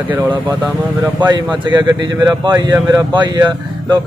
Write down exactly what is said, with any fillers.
के रौला पाता मैं मेरा भाई मच गया गड्डी च मेरा भाई है मेरा भाई है लोग